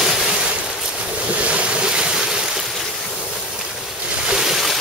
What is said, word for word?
(no speech)